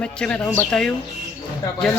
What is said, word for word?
વચ્ચે મેં તમને બતાવ્યું